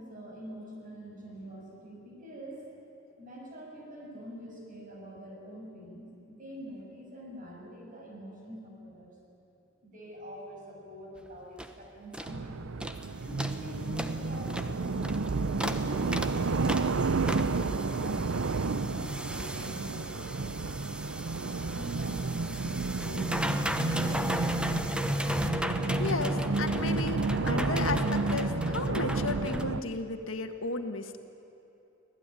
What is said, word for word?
uh, emotional generosity because mature people don't just care about their own feelings, they notice and validate the emotions of others. They offer support without expecting something in return. They don't uh, Yes, and maybe another aspect is how mature people deal with their own mistakes.